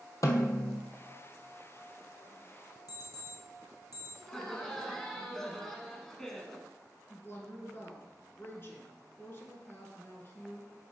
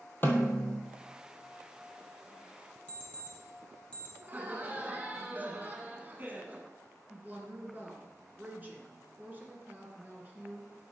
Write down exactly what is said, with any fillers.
Wonder about bridging. Forcible path now here.